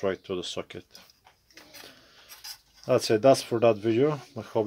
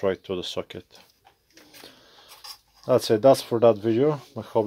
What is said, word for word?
straight to the socket. That's it, that's for that video. I hope